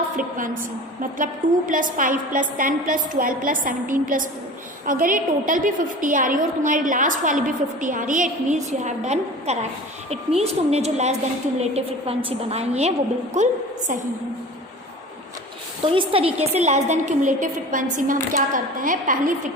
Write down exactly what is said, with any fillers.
Frequency, मतलब two plus five plus ten plus twelve plus seventeen plus four. अगर ये total भी fifty आ रही है और तुम्हारी लास्ट वाली भी फिफ्टी आ रही है, it means you have done correct. It means तुमने जो लेस देन क्यूमुलेटिव फ्रीक्वेंसी बनाई है वो बिल्कुल सही है। तो इस तरीके से लेस देन क्यूमुलेटिव फ्रीक्वेंसी में हम क्या करते हैं, पहली